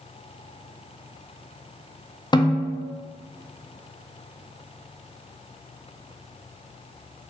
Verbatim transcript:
(no speech)